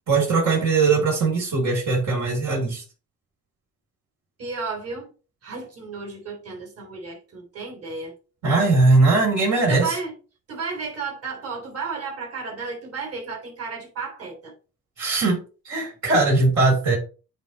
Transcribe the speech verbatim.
Pode trocar o empreendedor pra sanguessuga, acho que vai ficar mais realista. Pior, viu? Ai, que nojo que eu tenho dessa mulher, que tu não tem ideia. Ai, ai, não, ninguém Tu merece. vai, tu vai ver que ela tá, ó, tu vai olhar pra cara dela e tu vai ver que ela tem cara de pateta. Cara de paté.